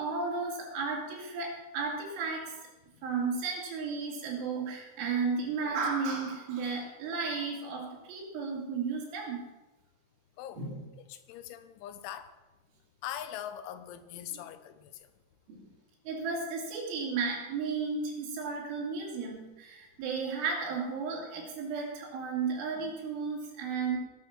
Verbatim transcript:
all those artifa- artifacts from centuries ago and imagining the life of the people who use them. Oh, which museum was that? I love a good historical museum. It was the city ma- named Historical Museum. They had a whole exhibit on the early tools and